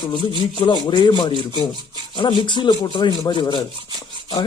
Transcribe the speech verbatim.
வந்து ஈக்குவலாக ஒரே மாதிரி இருக்கும். ஆனால் மிக்சியில் போட்டதான் இந்த மாதிரி வராது. ஆக